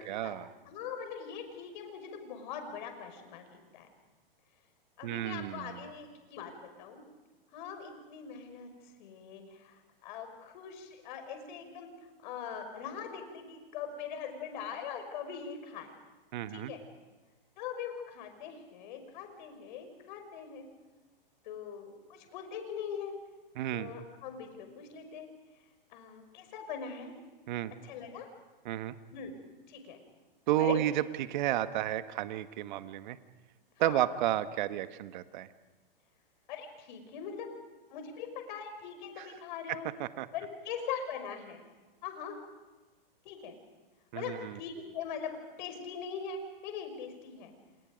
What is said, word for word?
क्या? हाँ, मतलब ये ठीक है, मुझे तो बहुत बड़ा क्वेश्चन मार्क लगता है। अभी मैं आपको आगे हुँ। की की बात बताऊँ, हम इतनी मेहनत से अ, खुश अ, ऐसे एकदम अ, राह देखते कि कब मेरे हस्बैंड आए और कभी ये खाएँ, हुँ, ठीक हुँ। है? तो अभी वो खाते हैं, खाते हैं, खाते हैं, तो कुछ बोलते ही नहीं हैं। अ, हुँ। हम बीच में पूछ लेते हैं, अ, "कैसा बना है? हुँ। अच्छा लगा?" हुँ, हुँ। हुँ, ठीक है। तो अरे! ये जब ठीक है आता है खाने के मामले में, तब हाँ। आपका क्या रिएक्शन रहता है? अरे ठीक है, मतलब मुझे भी पता है ठीक है तभी खा रहे हो, पर कैसा बना है? हाँ, हाँ, ठीक है। मतलब ठीक हुँ। है मतलब टेस्टी नहीं है, नहीं, नहीं टेस्टी है।